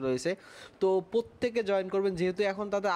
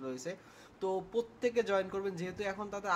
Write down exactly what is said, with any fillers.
রয়েছে, তো প্রত্যেকে জয়েন করবেন যেহেতু এখন তাদের